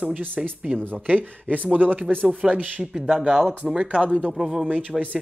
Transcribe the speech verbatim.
de seis pinos, ok? Esse modelo aqui vai ser o flagship da Galaxy no mercado, então provavelmente vai ser